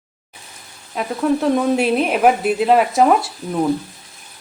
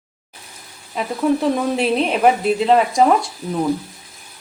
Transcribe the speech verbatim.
এতক্ষণ তো নুন দিইনি, এবার দিয়ে দিলাম এক চামচ নুন।